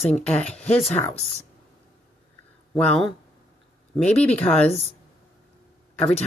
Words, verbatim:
at his house. Well, maybe because every time